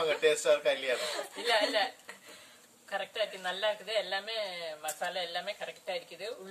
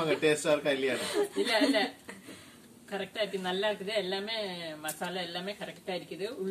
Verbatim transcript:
டேஸ்டா இருக்கா இல்லையா? இல்ல இல்ல கரெக்டா இருக்கு, நல்லா இருக்குது. எல்லாமே மசாலா எல்லாமே கரெக்டா இருக்குது.